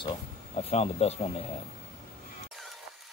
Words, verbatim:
So I found the best one they had.